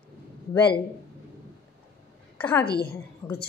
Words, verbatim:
Well कहाँ गई है गुज्जर?